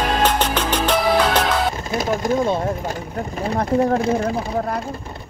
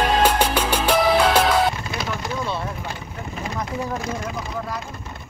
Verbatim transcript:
Kau kau dulu loh, masih ada yang berada di dalam kabar aku.